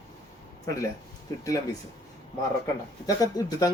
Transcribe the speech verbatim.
കണ്ടില്ലേ? കിട്ടില്ല പീസ്, മറക്കണ്ട. ഇതൊക്കെ ഇട്ട്